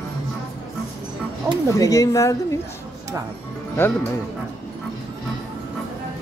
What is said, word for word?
Onu da game verdi mi hiç? Verdi. Verdi mi? İyi.